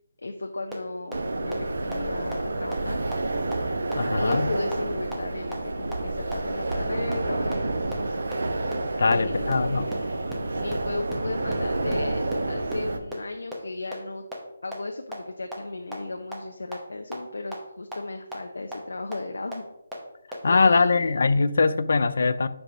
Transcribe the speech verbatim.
Y fue cuando... Ajá. Dale, pesado, ¿no? Sí, fue un poco desgastante hace un año que ya no hago eso porque pues ya terminé, digamos, hice retención, pero justo me falta ese trabajo de grado. Ah, dale, ahí ustedes qué pueden hacer también.